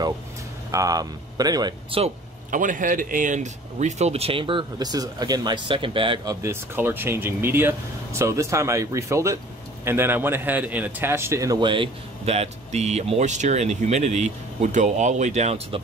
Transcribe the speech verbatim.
So, um, but anyway, so I went ahead and refilled the chamber. This is, again, my second bag of this color changing media. So this time I refilled it, and then I went ahead and attached it in a way that the moisture and the humidity would go all the way down to the